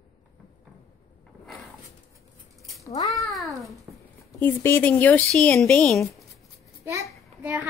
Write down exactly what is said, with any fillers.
Wow! He's bathing Yoshi and Bane. Yep, they're